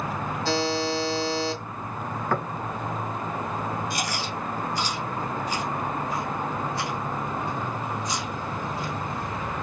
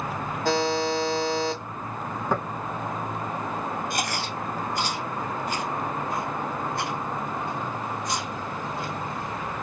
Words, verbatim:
(no speech)